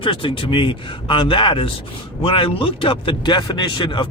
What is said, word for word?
Interesting to me on that is when I looked up the definition of